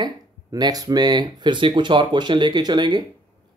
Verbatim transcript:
Next में फिर से कुछ और क्वेश्चन लेके चलेंगे।